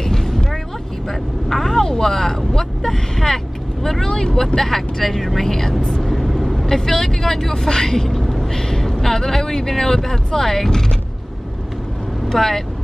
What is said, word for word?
Very lucky, but ow, uh, what the heck? Literally, what the heck did I do to my hands? I feel like I got into a fight. Not that I would even know what that's like, but